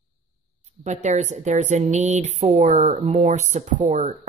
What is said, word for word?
but there's there's a need for more support